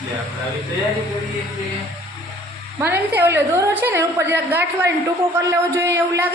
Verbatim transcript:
તૈયારી કરીએ છીએ. મને એમ થાય ઓલો દોરો છે ને ઉપર જરાક ગાંઠ વાળીને ટૂંકો કરી લેવો જોઈએ એવું લાગે.